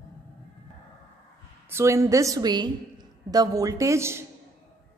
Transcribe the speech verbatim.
So in this way, the voltage